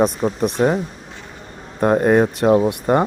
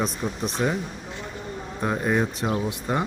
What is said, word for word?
কাজ করতেছে। তা এই হচ্ছে অবস্থা।